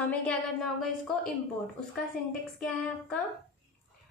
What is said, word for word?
हमें क्या करना होगा, इसको इम्पोर्ट। उसका सिंटेक्स क्या है आपका,